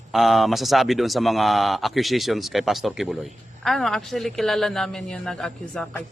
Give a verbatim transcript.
uh, masasabi doon sa mga accusations kay Pastor Kibuloy? Ano, actually kilala namin yung nag-accuse kay